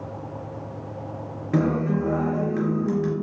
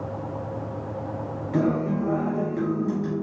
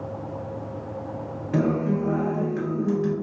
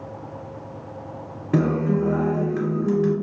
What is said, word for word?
Right.